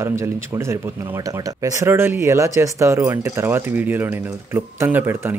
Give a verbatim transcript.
కారం జల్లించుకుంటే సరిపోతుంది అనమాట. పెసరడలి ఎలా చేస్తారు అంటే తర్వాత వీడియోలో నేను క్లుప్తంగా పెడతాను.